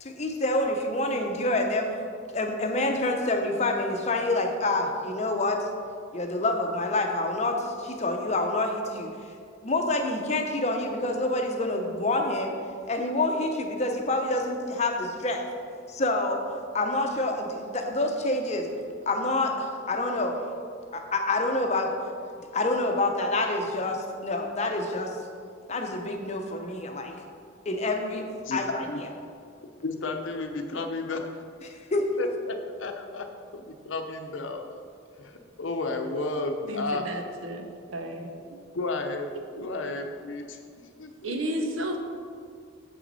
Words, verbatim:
To each their own. If you want to endure, and then a, a man turns seventy-five and is finally like, ah, you know what? You're the love of my life. I will not cheat on you. I will not hit you. Most likely he can't cheat on you because nobody's going to want him, and he won't hit you because he probably doesn't have the strength. So I'm not sure th those changes. I'm not. I don't know. I, I don't know about. I don't know about that. That is just no. That is just. That is a big no for me. Like in every. I, yeah. It's starting to be coming down. Coming down. Oh my word. Uh, go ahead. Go ahead, please. It is so